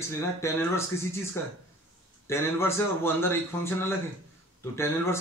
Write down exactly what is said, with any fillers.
लेना tan inverse किसी चीज का टेन इनवर्स है और वो अंदर एक फंक्शन अलग है, तो टेन इनवर्स